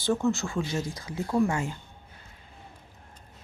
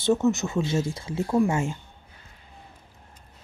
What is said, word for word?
نشوفوا الجديد، خليكم معايا.